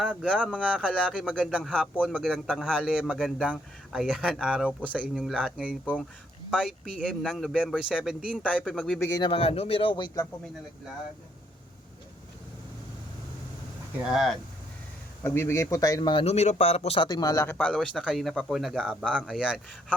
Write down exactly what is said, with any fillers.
Aga, mga kalaki, magandang hapon, magandang tanghali, magandang ayan, araw po sa inyong lahat. Ngayon pong five p m ng November seventeen, tayo po magbibigay ng mga numero. Wait lang po, may nalaglag. Ayan. Magbibigay po tayo ng mga numero para po sa ating mga laki followers na kanina pa po nag-aabang. Ayan.